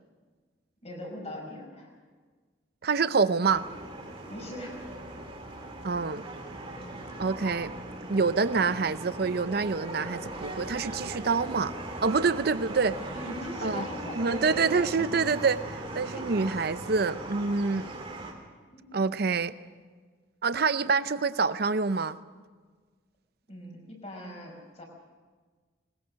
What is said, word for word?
有点误导你了。它是口红吗？不是。嗯，OK，有的男孩子会用，但是有的男孩子不会。它是剃须刀吗？哦，不对，不对，不对。嗯嗯，对对，它是对对对，但是女孩子，嗯，OK，啊，它一般是会早上用吗？嗯，一般早